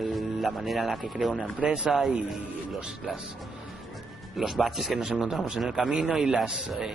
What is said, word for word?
La manera en la que creo una empresa y los, las, los baches que nos encontramos en el camino y las... Eh,